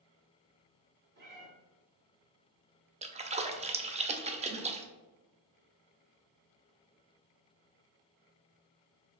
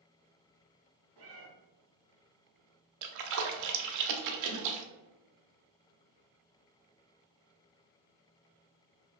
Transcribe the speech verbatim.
(no speech)